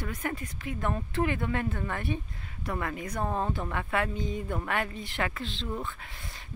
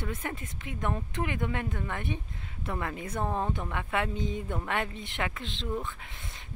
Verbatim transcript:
le Saint-Esprit dans tous les domaines de ma vie, dans ma maison, dans ma famille, dans ma vie chaque jour.